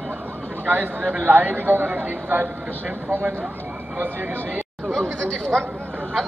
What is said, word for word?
Im Geiste der Beleidigungen und gegenseitigen Beschimpfungen, was hier geschehen. Irgendwie sind die Fronten